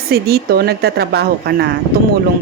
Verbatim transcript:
Kasi dito, nagtatrabaho ka na, tumulong